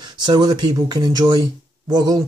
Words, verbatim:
so other people can enjoy Woggle